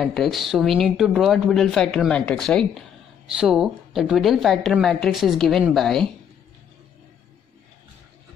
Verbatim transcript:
matrix, so we need to draw a Twiddle-Factor matrix, right? So the Twiddle-Factor matrix is given by